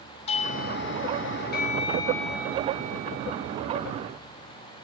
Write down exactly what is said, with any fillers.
(no speech)